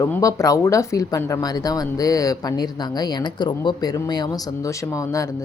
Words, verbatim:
ரொம்ப ப்ரௌடாக ஃபீல் பண்ணுற மாதிரி தான் வந்து பண்ணியிருந்தாங்க. எனக்கு ரொம்ப பெருமையாகவும் சந்தோஷமாகவும் தான் இருந்தது.